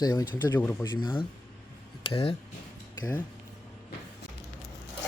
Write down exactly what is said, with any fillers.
여기 전체적으로 보시면 이렇게 이렇게